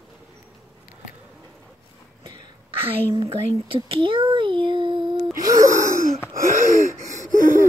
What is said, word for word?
I'm going to kill you.